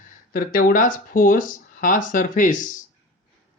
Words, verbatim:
तर तेवढाच फोर्स हा सरफेस